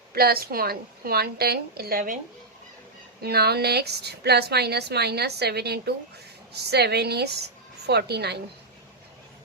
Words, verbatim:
plus one, one, ten, eleven. Now next, plus minus minus, seven into seven is forty-nine.